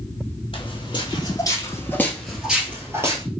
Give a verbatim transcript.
(no speech)